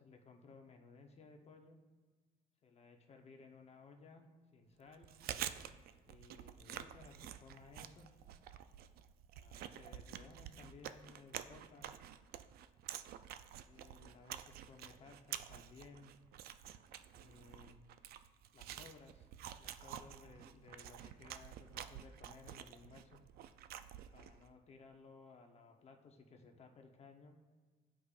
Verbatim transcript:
Le compro menudencia de pollo, se la echo a hervir en una olla sin sal y para que coma eso. A veces leones también, de sopa, y a veces come pasta también. Y las sobras, las sobras de, de lo que queda después de comer en el almuerzo, para no tirarlo a lavaplatos y que se tape el caño.